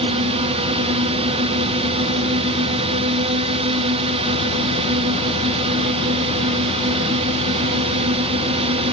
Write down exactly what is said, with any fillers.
(no speech)